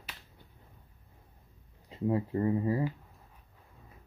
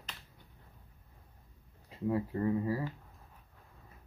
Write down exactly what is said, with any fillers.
connector in here.